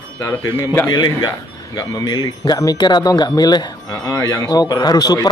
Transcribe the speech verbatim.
Cara Denny memilih nggak nggak memilih. Nggak mikir atau nggak milih. Uh, uh, yang super, oh, harus super.